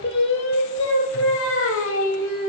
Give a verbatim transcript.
(no speech)